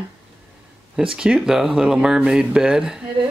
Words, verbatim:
It's cute though, Little Mermaid bed. It is.